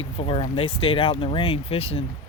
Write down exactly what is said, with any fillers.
for them. They stayed out in the rain fishing.